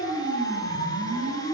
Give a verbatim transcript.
(no speech)